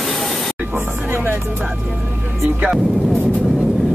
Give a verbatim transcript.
四年没来猪杂猪。应该。